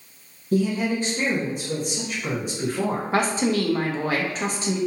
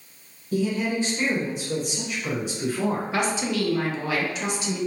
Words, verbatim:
He had had experience with such birds before. Trust to me, my boy, trust to me.